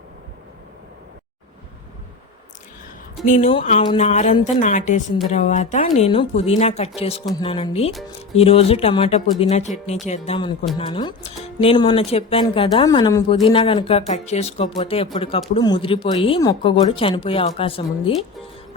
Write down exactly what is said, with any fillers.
నేను ఆ నారంతా నాటేసిన తర్వాత నేను పుదీనా కట్ చేసుకుంటున్నానండి. ఈరోజు టమాటా పుదీనా చట్నీ చేద్దాం అనుకుంటున్నాను. నేను మొన్న చెప్పాను కదా, మనం పుదీనా కనుక కట్ చేసుకోకపోతే ఎప్పటికప్పుడు ముదిరిపోయి మొక్క కూడా చనిపోయే అవకాశం ఉంది.